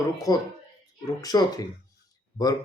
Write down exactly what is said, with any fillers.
વૃક્ષો વૃક્ષોથી ભરપૂર